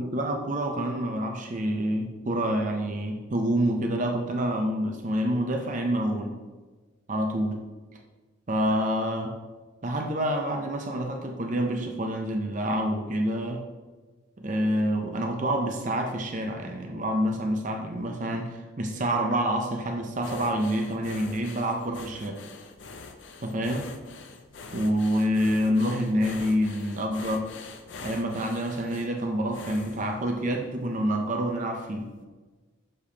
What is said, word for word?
كنت بلعب كورة وكمان ما بلعبش كورة يعني هجوم وكده. لا، كنت أنا اسمه يا إما مدافع يا إما هجوم على طول. ف لحد بقى بعد مثلا ما دخلت الكلية مبقتش فاضي أنزل ألعب وكده. آه، أنا كنت بقعد بالساعات في الشارع، يعني بقعد مثلا من الساعة مثلا من الساعة أربعة العصر لحد الساعة سبعة بالليل تمانية بالليل بلعب كورة في الشارع. أنت فاهم؟ ونروح النادي نأجر. أيام ما كان عندنا مثلا نادي ده كان بلاط، كان بتاع كرة يد كنا بنأجره ونلعب فيه.